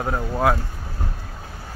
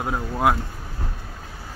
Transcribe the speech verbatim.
seven oh one.